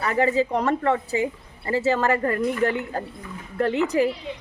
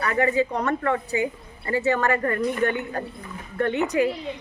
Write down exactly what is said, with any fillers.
આગળ જે common plot છે અને જે અમારા ઘરની ગલી ગલી છે